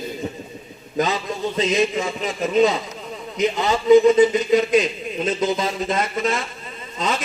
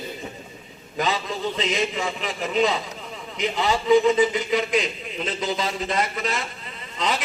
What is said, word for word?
मैं आप लोगों से यही प्रार्थना करूंगा कि आप लोगों ने मिलकर के उन्हें दो बार विधायक बनाया, आगे